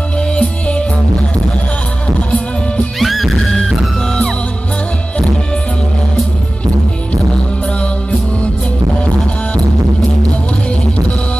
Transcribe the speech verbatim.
(no speech)